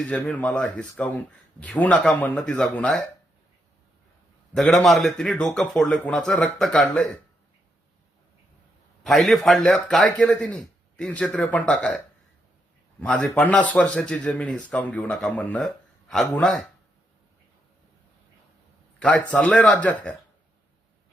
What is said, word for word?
जमीन मला हिसकावून घेऊ नका म्हणणं ती जागून आहे. दगड मारले तिने, डोकं फोडले, कुणाचं रक्त काढलंय, फायली फाडल्यात, काय केलं तिने? तीनशे त्रेपन्न टाकाय. माझी पन्नास वर्षाची जमीन हिसकावून घेऊ नका म्हणणं हा गुन्हा आहे. काय चाललंय राज्यात ह्या?